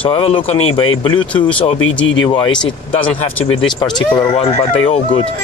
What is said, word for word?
So have a look on eBay, Bluetooth O B D device. It doesn't have to be this particular one, but they all good.